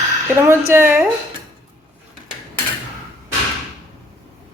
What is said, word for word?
কিরম হচ্ছে?